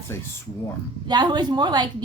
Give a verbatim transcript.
Say swarm. That was more like